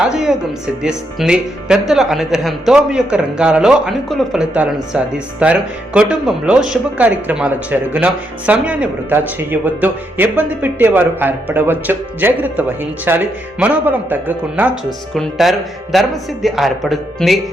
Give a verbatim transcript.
రాజయోగం సిద్ధిస్తుంది. పెద్దల అనుగ్రహంతో మీ యొక్క రంగాలలో అనుకూల ఫలితాలను సాధిస్తారు. కుటుంబంలో శుభ కార్యక్రమాలు జరుగును. సమయాన్ని వృధా చేయవద్దు. ఇబ్బంది పెట్టేవారు ఏర్పడవచ్చు, జాగ్రత్త వహించాలి. మనోబలం తగ్గకుండా చూసుకుంటారు. ధర్మసిద్ధి ఏర్పడుతుంది.